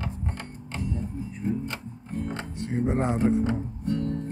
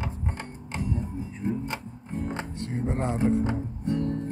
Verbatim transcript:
See you later.